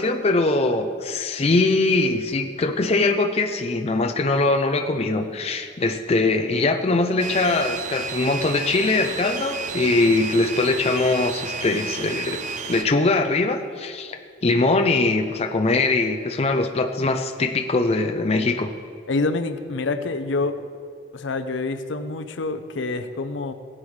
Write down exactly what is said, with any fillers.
pero sí, sí, creo que sí hay algo aquí así, nomás que no lo, no lo he comido. Este, y ya, pues nomás se le echa ca- un montón de chile al caldo y después le echamos este, este, lechuga arriba, limón y pues a comer y es uno de los platos más típicos de, de México. Hey Dominic, mira que yo, o sea, yo he visto mucho que es como